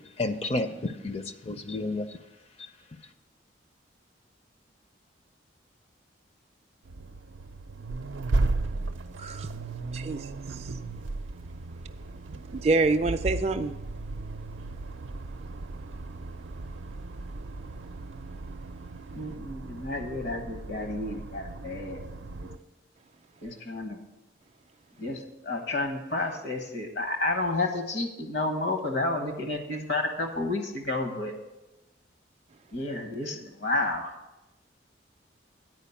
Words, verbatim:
and plant cookie that's supposed to be in there. Jesus. Jerry, you want to say something? Mm-hmm. Not good. I just got in, got bad. Just trying to, just uh, trying to process it. I, I don't have to cheat it no more because I was looking at this about a couple of weeks ago. But yeah, this is wow.